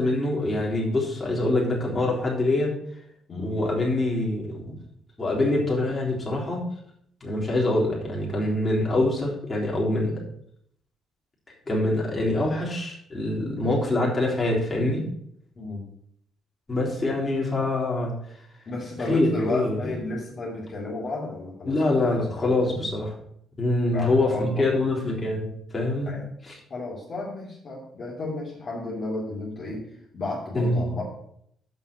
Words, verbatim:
منه يعني. بص عايز اقول لك ده كان اقرب حد ليا، وقابلني وقابلني بطريقه يعني بصراحه، انا مش عايز اقول لك يعني كان من اوسخ يعني او من كان من يعني اوحش المواقف اللي عدت عليها في حياتي، فاهمني؟ مم. بس يعني ف بس طب انتوا خير دلوقتي خير طيب يعني. لسه طيب بتكلموا بعض ولا خلاص لا كل لا واحد لا صاحب؟ خلاص بصراحه. امم لا هو في خلاص. مكان وانا في مكان، فاهم؟ أيوة. خلاص طيب ماشي. طب طب ماشي الحمد لله برضه اللي انتوا ايه بعدتوا برضه عن بعض.